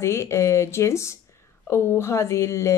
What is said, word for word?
هذه جنس وهذه